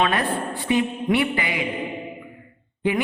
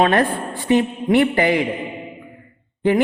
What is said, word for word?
known as snip, nip tide.